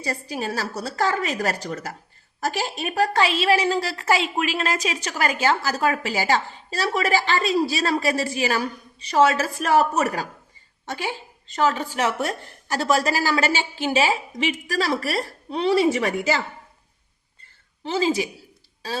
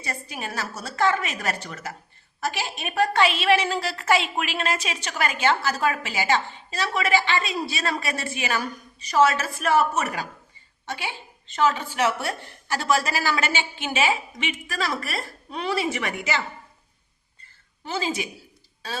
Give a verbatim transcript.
Just ഇങ്ങനെ നമുക്കൊന്ന് curve ചെയ്ത് വരച്ചു കൊടുക്കാം. ഓക്കെ, ഇനിയിപ്പോൾ കൈ വേണമെങ്കിൽ നിങ്ങൾക്ക് കൈക്കൂടി ഇങ്ങനെ ചെരിച്ചൊക്കെ വരയ്ക്കാം, അത് കുഴപ്പമില്ല കേട്ടോ. ഇനി നമുക്കിവിടെ ഒരു അര ഇഞ്ച് നമുക്ക് എന്തൊരു ചെയ്യണം, ഷോൾഡർ സ്ലോപ്പ് കൊടുക്കണം. Okay, shoulder slope. അതുപോലെ തന്നെ നമ്മുടെ നെക്കിന്റെ വിഡ്ത്ത് നമുക്ക് മൂന്നിഞ്ച് മതി കേട്ടോ. മൂന്നിഞ്ച്